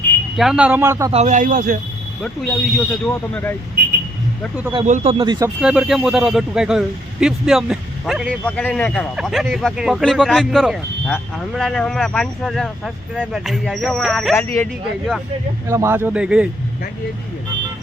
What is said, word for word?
ક્યારના રમાડતા હતા હવે આવ્યા છે. ગટ્ટુ આવી ગયો છે, જુઓ તમે કાંઈ. ગટ્ટુ તો કાંઈ બોલતો જ નથી. સબસ્ક્રાઈબર કેમ વધારવા ગટ્ટુ? કાંઈ ટિપ્સ દે અમને. પકડી પકડીને કરો, પકડી પકડી પકડી પકડીને કરો. હમણાં ને હમણાં પાંચસો સબસ્ક્રાઈબર થઈ ગયા. જો આ ગાડી એડી ગઈ, જો એટલે માં જો દઈ ગઈ ગાડી એડી ગઈ.